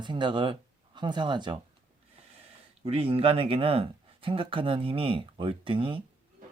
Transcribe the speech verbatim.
생각을 항상 하죠. 우리 인간에게는 생각하는 힘이 월등히